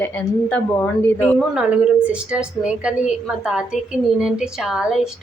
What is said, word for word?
ఎంత బాగుండేదో. మేము నలుగురం సిస్టర్స్ని, కానీ మా తాతయ్యకి నేనంటే చాలా ఇష్టం.